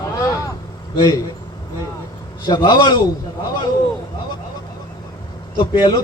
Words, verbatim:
સભાવાળું તો પેલું